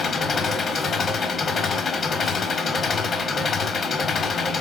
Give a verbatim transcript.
(no speech)